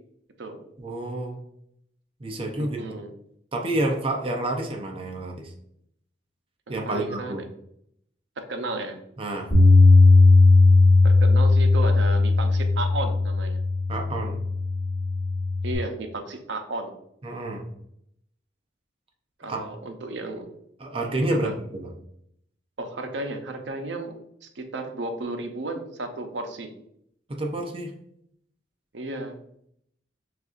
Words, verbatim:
itu. Oh, bisa juga itu. Mm-mm. Tapi yang yang laris yang mana yang laris? Yang paling laku. Terkenal ya. Nah. Terkenal sih itu ada mie pangsit Aon namanya. Aon. Iya, mie pangsit Aon. Mm-hmm. Kalau A- untuk yang harganya berapa, Bang? Oh, harganya, harganya sekitar dua puluh ribuan satu porsi. Satu porsi? Iya.